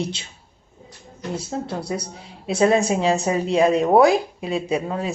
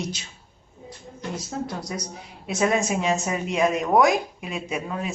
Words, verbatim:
dicho. ¿Listo? Entonces, esa es la enseñanza del día de hoy. Que el Eterno les